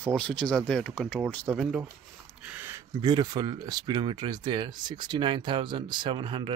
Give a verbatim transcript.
Four switches are there to control the window. Beautiful speedometer is there, sixty-nine thousand seven hundred